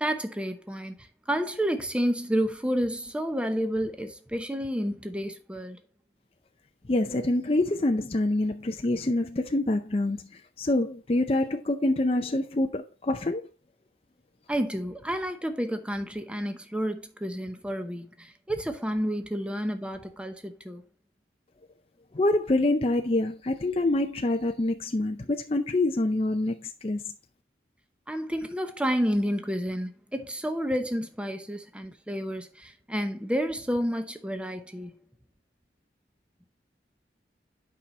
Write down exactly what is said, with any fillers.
That's a great point. Cultural exchange through food is so valuable, especially in today's world. Yes, it increases understanding and appreciation of different backgrounds. So, do you try to cook international food often? I do. I like to pick a country and explore its cuisine for a week. It's a fun way to learn about the culture too. What a brilliant idea! I think I might try that next month. Which country is on your next list? I'm thinking of trying Indian cuisine. It's so rich in spices and flavors, and there's so much variety.